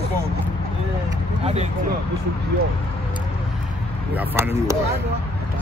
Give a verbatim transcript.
Yeah, I didn't come up. This should be yours. We are finally over.